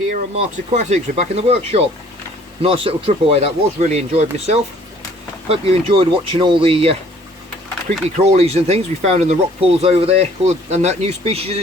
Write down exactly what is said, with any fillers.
Here on Marks Aquatics, we're back in the workshop. Nice little trip away that was, really enjoyed myself. Hope you enjoyed watching all the uh, creepy crawlies and things we found in the rock pools over there, and that new species